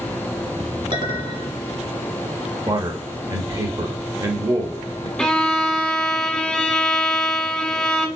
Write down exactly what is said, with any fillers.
Butter and paper and wool.